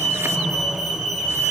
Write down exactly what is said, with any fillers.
(no speech)